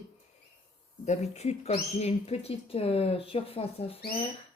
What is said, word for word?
D'habitude, quand j'ai une petite euh, surface à faire,